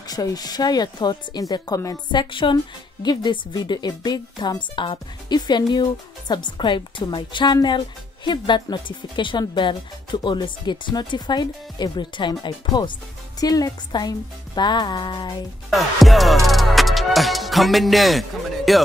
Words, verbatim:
Make sure you share your thoughts in the comment section. Give this video a big thumbs up. If you're new, subscribe to my channel. Hit that notification bell to always get notified every time I post. Till next time, bye. Uh, yeah. uh, coming in. Yeah.